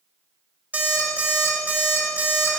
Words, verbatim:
(no speech)